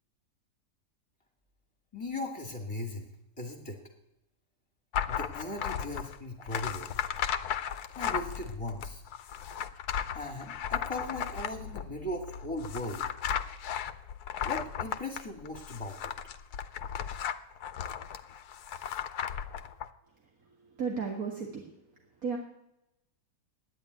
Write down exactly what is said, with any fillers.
New York is amazing, isn't it? The energy there is incredible. I visited once, and I felt like I was in the middle of the whole world. What impressed you most about it? The diversity. They are